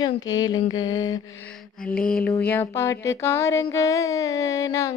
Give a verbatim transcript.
கேளுங்க அல்லேலூயா பாட்டுக்காரங்க நாங்க